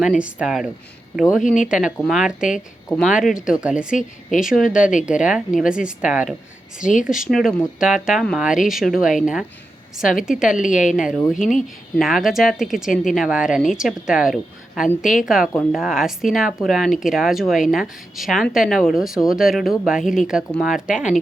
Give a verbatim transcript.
మనిస్తాడు. రోహిణి తన కుమార్తె కుమారుడితో కలిసి యశోద దగ్గర నివసిస్తారు. శ్రీకృష్ణుడు ముత్తాత మారీషుడు అయిన సవితి తల్లి అయిన రోహిణి నాగజాతికి చెందిన వారని చెబుతారు. అంతేకాకుండా హస్తినాపురానికి రాజు అయిన శాంతనవుడు సోదరుడు బహిలిక కుమార్తె అని